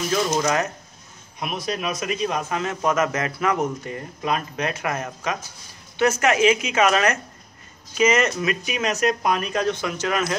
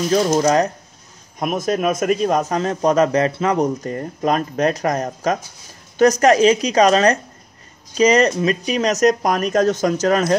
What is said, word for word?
कमज़ोर हो रहा है, हम उसे नर्सरी की भाषा में पौधा बैठना बोलते हैं, प्लांट बैठ रहा है आपका, तो इसका एक ही कारण है कि मिट्टी में से पानी का जो संचरण है